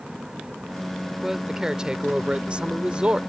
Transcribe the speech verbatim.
was the caretaker over at the summer resort.